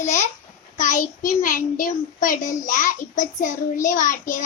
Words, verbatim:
കയ്പി വെണ്ടയും ഉപ്പിടില്ല. ഇപ്പൊ ചെറുള്ളി വാട്ടിയത്